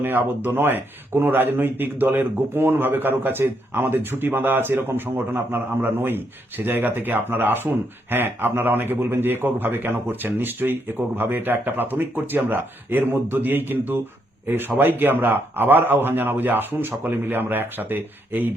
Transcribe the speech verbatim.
আবদ্ধ নয়, কোন রাজনৈতিক দলের গোপন ভাবে কারো কাছে আমাদের ঝুটি বাঁধা আছে এরকম সংগঠন আপনার আমরা নই। সে জায়গা থেকে আপনারা আসুন। হ্যাঁ, আপনারা অনেকে বলবেন যে এককভাবে কেন করছেন, নিশ্চয়ই এককভাবে এটা একটা প্রাথমিক করছি আমরা, এর মধ্য দিয়েই কিন্তু এই সবাইকে আমরা আবার আহ্বান জানাবো যে আসুন সকলে মিলে আমরা একসাথে এই